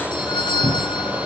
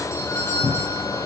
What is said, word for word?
(no speech)